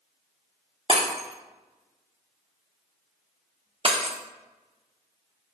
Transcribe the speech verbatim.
(no speech)